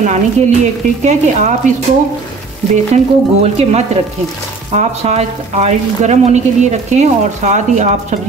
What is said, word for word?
बनाने के लिए एक ट्रिक है कि आप इसको बेसन को घोल के मत रखें, आप साथ ऑयल गर्म होने के लिए रखें और साथ ही आप सब्जी